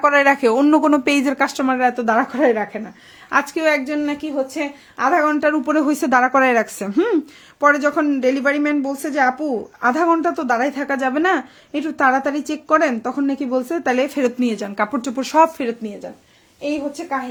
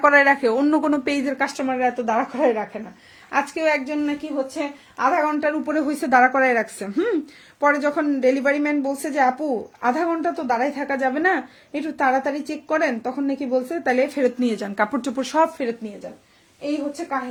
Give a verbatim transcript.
করায় রাখে, অন্য কোনো পেজের কাস্টমাররা এত দাঁড়া করায় রাখে না। আজকেও একজন নাকি হচ্ছে আধা ঘন্টার উপরে হয়েছে দাঁড়া করায় রাখছে। হুম পরে যখন ডেলিভারি ম্যান বলছে যে আপু আধা ঘন্টা তো দাঁড়ায় থাকা যাবে না, একটু তাড়াতাড়ি চেক করেন, তখন নাকি বলছে তাহলে ফেরত নিয়ে যান, কাপড় চোপড় সব ফেরত নিয়ে যান। এই হচ্ছে কাহিনী।